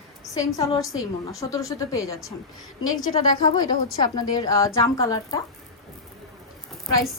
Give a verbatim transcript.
Same salwar same ওনা, সতেরোশোতে পেয়ে যাচ্ছেন। নেক্সট যেটা দেখাবো এটা হচ্ছে আপনাদের জাম কালারটা, প্রাইস